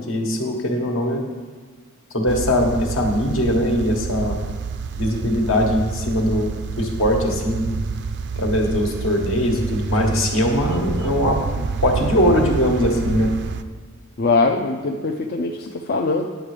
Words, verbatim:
que isso, querendo ou não, toda essa, essa mídia, né, e essa visibilidade em cima do, do esporte, assim, através dos torneios e tudo mais, assim, é uma, é uma pote de ouro, digamos assim, né? Claro, eu entendo perfeitamente isso que eu tô falando.